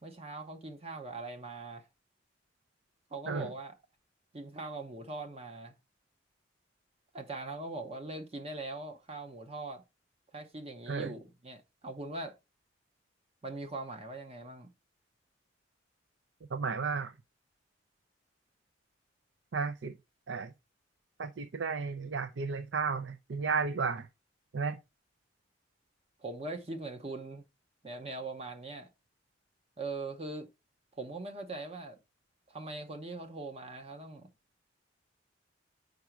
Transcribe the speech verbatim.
เมื่อเช้าเขากินข้าวกับอะไรมาเขาก็บอกว่ากินข้าวกับหมูทอดมาอาจารย์เขาก็บอกว่าเลิกกินได้แล้วข้าวหมูทอดถ้าคิดอย่างนี้อยู่เนี่ยเอาคุณว่ามันมีความหมายว่ายังไงบ้างความหมายว่าถ้าคิดเอ่อถ้าคิดก็ได้อยากกินเลยข้าวนะกินหญ้าดีกว่าใช่ไหมผมก็คิดเหมือนคุณแนวแนวประมาณเนี้ยเออคือผมก็ไม่เข้าใจว่าทำไมคนที่เขาโทรมาเขาต้อง